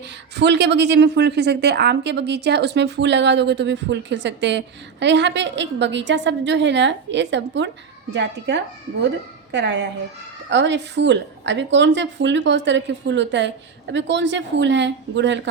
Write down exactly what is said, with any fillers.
फूल के बगीचे में फूल खिल सकते हैं, आम के बगीचा है उसमें फूल लगा दोगे तो भी फूल खिल सकते हैं। और यहाँ पे एक बगीचा शब्द जो है ना ये संपूर्ण जाति का बोध कराया है। और ये फूल, अभी कौन से फूल भी बहुत तरह के फूल होता है, अभी कौन से फूल हैं, गुड़हल का